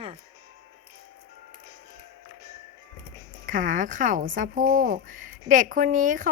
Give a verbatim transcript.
ขาเข่าสะโพกเด็กคนนี้เขา